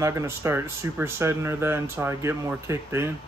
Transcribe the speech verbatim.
I'm not gonna start supersetting her that until I get more kicked in.